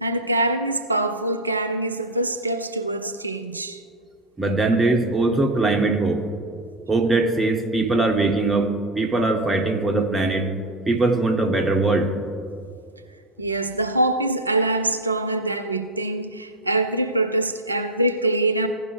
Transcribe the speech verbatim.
And caring is powerful, caring is the first steps towards change. But then there is also climate hope. Hope that says people are waking up, people are fighting for the planet, people want a better world. Yes, the hope is alive, stronger than we think. Every protest, every cleanup,